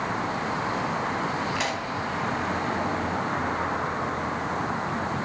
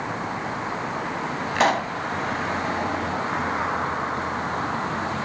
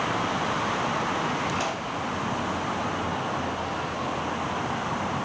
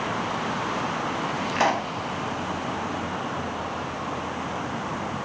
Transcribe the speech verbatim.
(no speech)